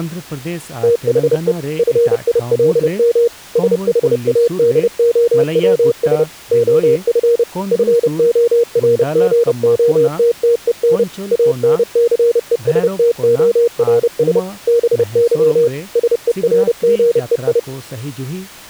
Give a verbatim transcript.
ᱚᱱᱫᱷᱨᱚᱯᱨᱚᱫᱮᱥ ᱟᱨ ᱛᱮᱞᱮᱝᱜᱟᱱᱟ ᱨᱮ ᱮᱴᱟᱜ ᱴᱷᱟᱣ ᱢᱩᱫᱽᱨᱮ ᱠᱚᱢᱵᱚᱞᱯᱚᱞᱞᱤ ᱥᱩᱨ ᱨᱮ ᱢᱟᱞᱞᱟᱭᱟ ᱜᱩᱴᱴᱟ, ᱨᱮᱞᱳᱭᱮ, ᱠᱳᱱᱰᱩᱨ ᱥᱩᱨ ᱜᱩᱱᱰᱞᱟᱠᱟᱢᱢᱟ ᱠᱳᱱᱟ, ᱯᱮᱧᱪᱚᱞᱠᱳᱱᱟ, ᱵᱷᱳᱭᱨᱚᱵᱠᱳᱱᱟ ᱟᱨ ᱩᱢᱟ ᱢᱚᱦᱮᱥᱥᱚᱨᱚᱢ ᱨᱮ ᱥᱤᱵᱨᱟᱛᱨᱤ ᱡᱟᱛᱨᱟ ᱠᱚ ᱥᱟᱹᱦᱤᱡᱩᱦᱤ